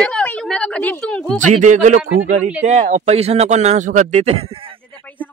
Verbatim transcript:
जी देख लो खू खरीदते और पैसा न को ना सुखा देते।